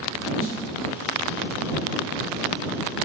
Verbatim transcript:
(no speech)